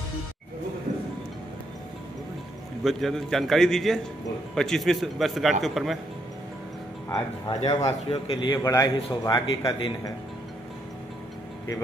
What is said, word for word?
जानकारी दीजिए पच्चीसवीं वर्षगांठ के ऊपर में। आज झाझा वासियों के लिए बड़ा ही सौभाग्य का दिन है।